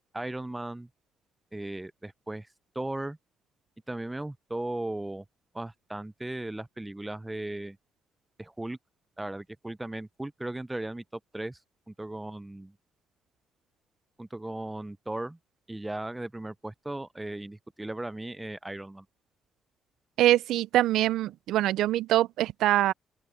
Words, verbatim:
Iron Man, eh, después Thor, y también me gustó bastante las películas de, de Hulk. La verdad que Hulk también, Hulk creo que entraría en mi top tres junto con, junto con Thor, y ya de primer puesto, eh, indiscutible para mí, eh, Iron Man. Eh, sí, también, bueno, yo mi top está